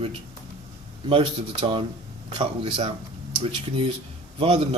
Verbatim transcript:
would most of the time cut all this out, which you can use via the